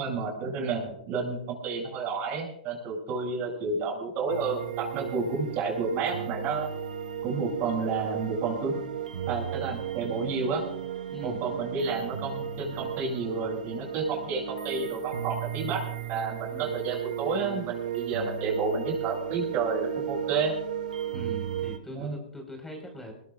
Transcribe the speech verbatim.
Hơi mệt nữa nên là lên công ty nó hơi oải, nên thường tôi ờ, chừa chọn buổi tối hơn. Tập nó vừa cũng chạy vừa mát, mà nó cũng một phần là một phần tôi à, cái là chạy bộ nhiều á, một phần mình đi làm ở công trên công ty nhiều rồi thì nó cái không gian công ty rồi văn phòng là bí bách, mà mình có thời gian buổi tối á, mình bây giờ mình chạy bộ mình hít thở một tí trời là cũng ok. Ừ, thì tôi tôi tôi tôi thấy chắc là